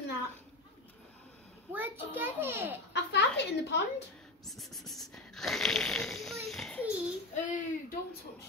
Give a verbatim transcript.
That. Where'd you oh. get it? I found it in the pond. Oh, don't touch